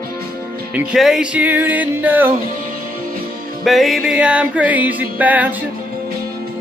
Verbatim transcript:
In case you didn't know, baby, I'm crazy about you.